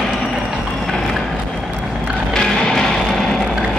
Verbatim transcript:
(no speech)